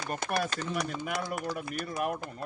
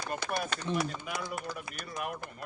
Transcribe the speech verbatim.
గొప్ప సినిమా నిన్నాళ్ళు కూడా మీరు రావటం